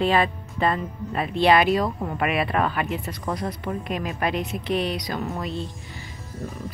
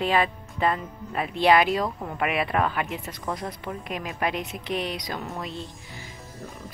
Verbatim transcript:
tan al diario como para ir a trabajar y estas cosas, porque me parece que son muy